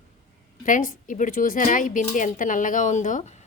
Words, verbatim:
Friends ఇప్పుడు చూసారా ఈ బిందె ఎంత నల్లగా ఉందో.